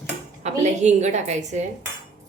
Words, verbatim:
आपलं हिंग टाकायचं आहे.